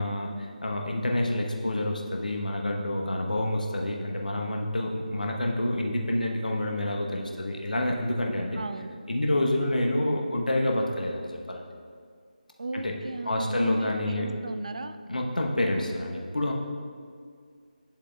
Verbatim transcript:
ఆహ్, international exposure ఒస్తది. మనకంటూ ఒక అనుభవం ఒస్తది. అంటే మనమంటూ మనకంటూ ఇండిపెండెంట్‌గా ఉండడం ఎలాగో తెలుస్తది. ఎలాగ ఎందుకంటే అండి, అవును. ఇన్ని రోజులు నేను ఒంటరిగా బతకలేదండి చెప్పాలంటే. అంటే ఓకే. ఆ! హాస్టల్‌లో ఓకే. అంటే గాని, పేరెంట్స్‌తో ఉన్నారా? మొత్తం పేరెంట్స్‌తోనండి. ఎప్పుడు